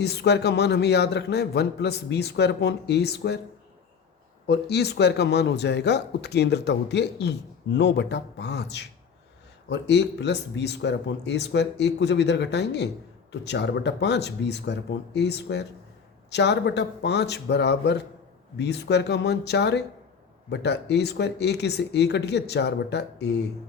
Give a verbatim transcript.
E square का मान हमें याद रखना है one plus B square upon ए स्क्वायर, और ई स्क्वायर का मान हो जाएगा, उत्केंद्रता होती है ई, नौ बटा पाँच, और एक प्लस बी स्क्वायर अपॉन ए स्क्वायर, एक को जब इधर घटाएंगे तो चार बटा पाँच बी स्क्वायर अपॉन ए स्क्वायर, चार बटा पाँच बराबर बी स्क्वायर का मान चार है बटा ए स्क्वायर, एक से ए कट गया, चार बटा ए।